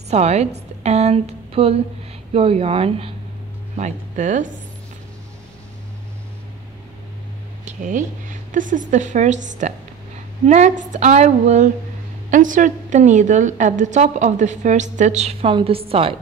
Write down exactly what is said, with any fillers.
sides and pull your yarn like this. Okay, this is the first step. Next, I will insert the needle at the top of the first stitch from this side.